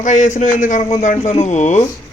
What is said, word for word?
వేసినవు ఎందుకు అనుకున్న దాంట్లో నువ్వు